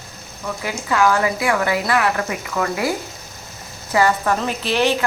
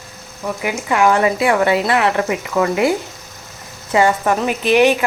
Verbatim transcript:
Okay అండి, కావాలంటే ఎవరైనా ఆర్డర్ పెట్టుకోండి, చేస్తాను. మీకు ఏ